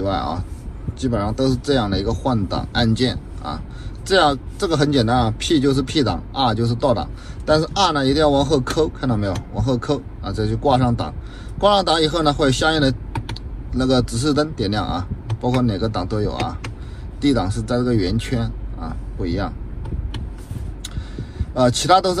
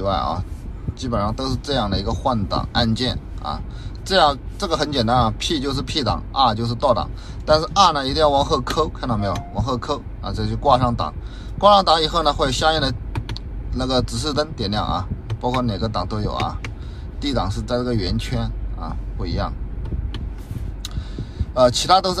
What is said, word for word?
以外啊，基本上都是这样的一个换挡按键啊。这样这个很简单啊 ，P 就是 P 档 ，R 就是倒档，但是 R 呢一定要往后抠，看到没有？往后抠啊，这就挂上档。挂上档以后呢，会有相应的那个指示灯点亮啊，包括哪个档都有啊。D 档是在这个圆圈啊，不一样。呃，其他都是。